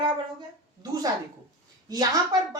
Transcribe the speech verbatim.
बराबर हो गया। दूसरा देखो, यहाँ पर